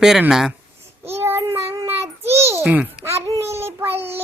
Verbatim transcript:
பேர் என்ன?